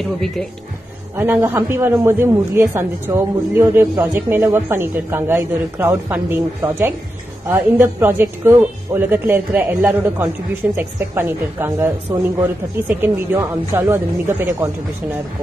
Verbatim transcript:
It would be great. நாங்க ஹம்பி வரும்போது முரளியை சந்திச்சோம். முரளி ஒரு ப்ராஜெக்ட் மேல ஒர்க் பண்ணிட்டு இருக்காங்க. இது ஒரு கிரவுட் ஃபண்டிங் ப்ராஜெக்ட். இந்த ப்ராஜெக்ட்க்கு உலகத்துல இருக்கிற எல்லாரோட கான்ட்ரிபியூஷன்ஸ் எக்ஸ்பெக்ட் பண்ணிட்டு இருக்காங்க. சோ நீங்க ஒரு தேர்ட்டி செகண்ட் வீடியோ அமிச்சாலும் அது மிகப்பெரிய கான்ட்ரிபியூஷனா இருக்கும்.